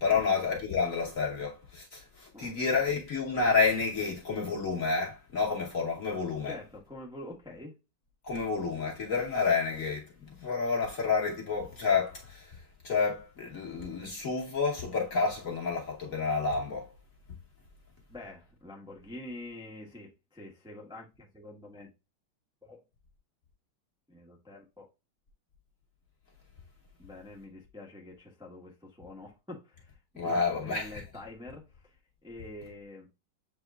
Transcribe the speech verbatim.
però no, è più grande la Stelvio. Ti direi più una Renegade come volume, eh? No come forma, come volume. Certo, come volume, ok. Come volume, ti darei una Renegade. Una Ferrari tipo, cioè, cioè il S U V Supercar secondo me l'ha fatto bene la Lambo. Beh, Lamborghini sì, sì, secondo, anche secondo me. Oh, finito il tempo. Bene, mi dispiace che c'è stato questo suono Ah, vabbè. nel timer. E